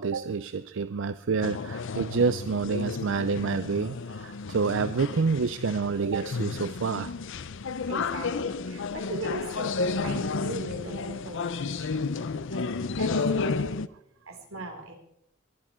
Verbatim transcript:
this Asia trip, my friend was just nodding and smiling my way through everything, which can only get you so far. Exactly. But the last trip was like moving with him. I gave him a smile. It